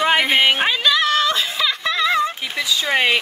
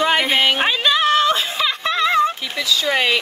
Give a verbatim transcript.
Driving. I know! Keep it straight.